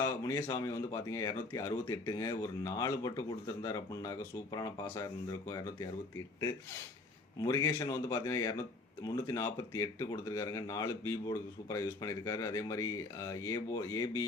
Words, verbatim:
முனியசாமி வந்து பார்த்தீங்க இரநூத்தி அறுபத்தி எட்டுங்க. ஒரு நாலு மட்டும் கொடுத்துருந்தார் அப்படின்னாக்க சூப்பரான பாஸாக இருந்திருக்கும். இரநூத்தி அறுபத்தி எட்டு. முருகேசன் வந்து பார்த்தீங்கன்னா இரநூத்தி முந்நூற்றி நாற்பத்தி எட்டு கொடுத்துருக்காருங்க. நாலு பி போர்டுக்கு சூப்பராக யூஸ் பண்ணியிருக்காரு. அதே மாதிரி ஏ போ ஏபி